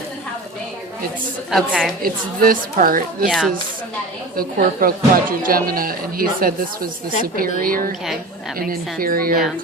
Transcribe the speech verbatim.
It's okay. It's, it's this part. This yeah. is the corpo quadrigemina, and he said this was the superior okay, that and makes inferior. Sense. Yeah.